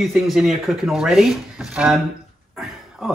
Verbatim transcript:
few things in here cooking already. Um,